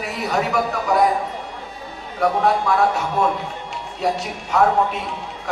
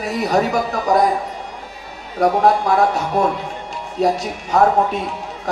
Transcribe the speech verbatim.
हरिभक्त परायण रघुनाथ महाराज धाकोड यांची फार मोठी